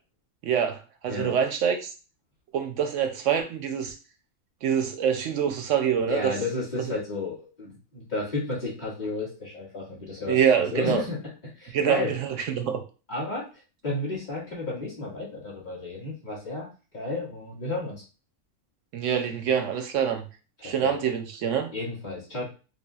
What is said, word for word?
Ja, also wenn du Ja. reinsteigst und das in der zweiten dieses dieses, äh, Shinzo Susagiyo, ne? Ja, das Das ist das ist das halt so da fühlt man sich patriotisch einfach, wenn du das hörst oder Ja, so. genau. Genau, Geil. genau, genau. Aber dann würde ich sagen, können wir beim nächsten Mal weiter darüber reden. War sehr geil und wir hören uns. Ja, liebend gern. Alles klar dann. Schönen Abend Perfekt. dir wünsche ich dir, ne? Ebenfalls. Tschau.